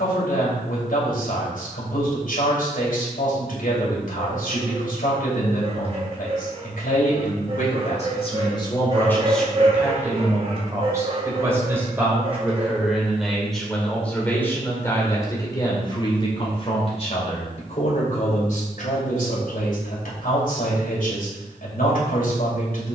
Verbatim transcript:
Cover them with double sides, composed with charred stakes fastened together with ties, should be constructed and then hung in place. In clay and wicker baskets made of swan brushes should be packed in among the props. The question is bound to recur in an age when observation and dialectic again freely confront each other. The corner columns, triglyphs are placed at the outside edges and not corresponding to the